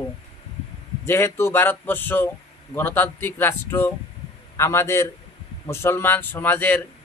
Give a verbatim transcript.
যেহেতু ভারতবর্ষ গণতান্ত্রিক রাষ্ট্র, আমাদের মুসলমান সমাজের